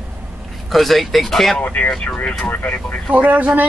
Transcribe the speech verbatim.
Because they, they can't... I don't know what the answer is or if anybody's... Oh, there's an